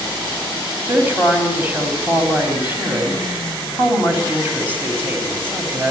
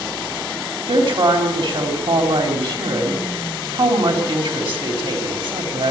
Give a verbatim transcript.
Still trying to show forward in theory, how much interest do you take in